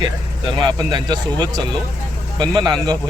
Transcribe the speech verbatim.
तर मग आपण त्यांच्या सोबत चाललो पण मग नांदगाव